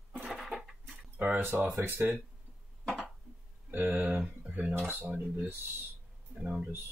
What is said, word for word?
Alright, so I fixed it. Uh, okay, now so I do this, and I'll just